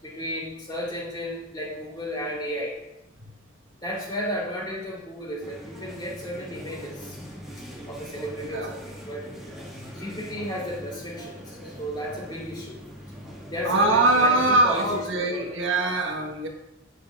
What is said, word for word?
between search engine like Google and A I. That's where the advantage of Google is like you can get certain images of a celebrity or something, but G P T has that restrictions, so that's a big issue. There are certain privacy Ah, policies to okay. follow. Yeah. um, yep.